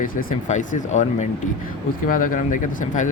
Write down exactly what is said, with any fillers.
इसलिए सिम्फाइसिस और मेंटी। उसके बाद अगर हम देखें तो सिम्फाइसिस